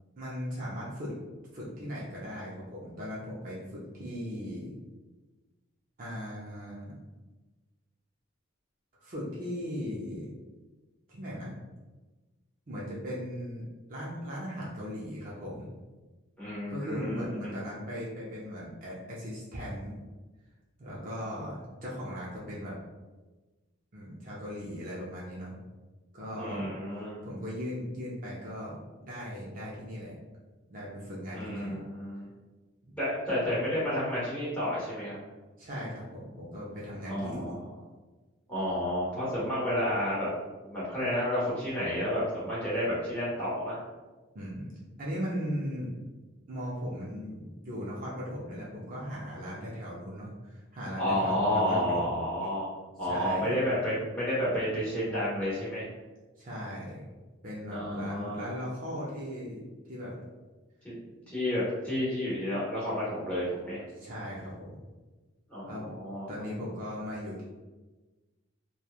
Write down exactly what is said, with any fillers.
มันสามารถฝึกฝึกที่ไหนก็ได้ครับผมตอนนั้นผมไปฝึกที่อ่าฝึกที่ที่ไหนนะเหมือนจะเป็นร้านร้านอาหารเกาหลีครับผมอืก็คือเหมือนเหมือนตอนนั้นไปไปเป็นเหมือนแอสซิสแตนต์แล้วก็เจ้าของร้านก็เป็นแบบอืมชาวเกาหลีอะไรประมาณนี้เนาะก็อืมผมก็ยื่นยื่นไปก็ได้ได้ที่นี่แหละได้ไปฝึกงานอืที่นี่มแต่แต่แต่ไม่ได้มาทำงานที่นี่ต่อใช่ไหมครับใช่ครับผมผมก็ไปทำงานอ๋อ ที่อื่นอ๋อเพราะส่วนมากเวลาแบบแบบเขาเรียกนะเราฝึกที่ไหนแล้วแบบส่วนมากจะได้แบบที่นั่นต่อป่ะอืมอันนี้มันมอผมมันอยู่นครปฐมนี่แหละผมก็หาร้านแถวๆนู้นเนาะหาร้านอ๋อแถวๆนครปฐมอ๋อใช่ไม่ได้แบบไปไม่ได้แบบไปเป็นเชนดังเลยใช่ไหมใช่เป็นแบอ๋อบร้านร้านโลคอลที่ที่แบบที่ที่แบบที่ที่อยู่ที่นครปฐมเลยถูกไหมใช่ครับผมอ๋อแล้วตอนนี้ผมก็มาอยู่